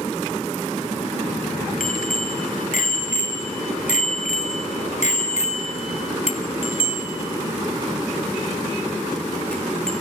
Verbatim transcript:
(no speech)